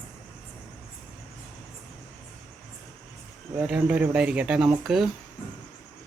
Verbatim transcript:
രണ്ടുപേരും ഇവിടെ ഇരിക്കട്ടെ. നമുക്ക്